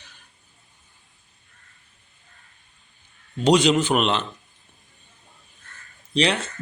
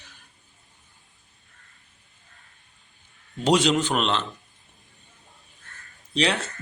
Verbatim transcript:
பூஜ்ஜியம்னு சொல்லலாம். ஏன்